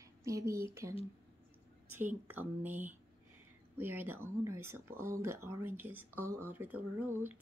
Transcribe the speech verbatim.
Maybe you can think of me. We are the owners of all the oranges all over the world.